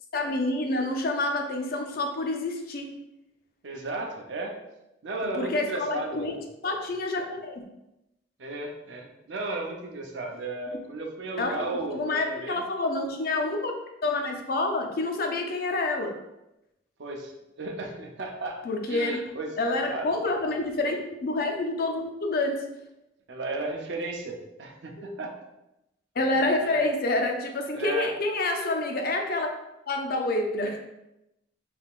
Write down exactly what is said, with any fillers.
essa menina não chamava atenção só por existir. Não, era Porque muito a escola engraçado. realmente só tinha japonês. Não, era muito engraçado. Eh, quando eu fui Ela alugar falou, chegou o uma época que ela apartamento falou, não tinha uma pessoa na escola que não sabia quem era ela. Porque Pois, ela era a completamente diferente do resto de todos os estudantes. ela era a referência. Ela era referência, era tipo assim, quem É. é, quem é a sua amiga? É aquela lá da Uebra.